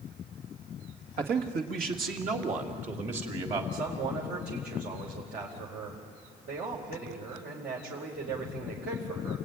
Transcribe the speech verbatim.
I think that we should see no one till the mystery about... Some one of her teachers always looked out for her. They all pitied her and naturally did everything they could for her.